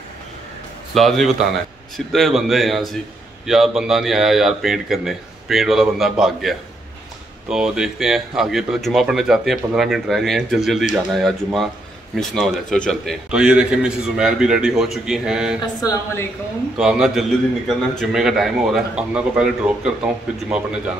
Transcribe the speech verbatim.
लाजमी बताना है। सीधे बंदे हैं यहाँ से, यार बंदा नहीं आया यार पेंट करने, पेंट वाला बंदा भाग गया। तो देखते हैं आगे, पहले जुमा पढ़ने जाते हैं, पंद्रह मिनट रह गए हैं, जल्दी जल्दी जाना है यार, जुमा मिस ना हो जाए। चलो चलते हैं। तो ये देखें मिसेस उमैर भी रेडी हो चुकी हैं। अस्सलाम वालेकुम। तो हम ना जल्दी जल्दी निकलना है, जुम्मे का टाइम हो रहा है। हमना को पहले ड्रॉप करता हूँ, फिर जुमा पढ़ने जाना।